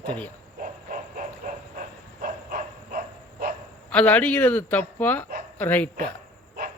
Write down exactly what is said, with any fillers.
தெரியும். அது அடிக்கிறது தப்பா ரைட்டா?